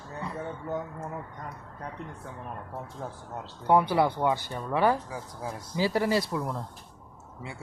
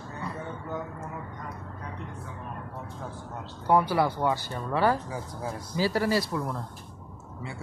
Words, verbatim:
Tomchilar sug'orishga bular. Metri necha pul buni?